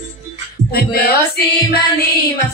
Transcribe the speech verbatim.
Upeosima ni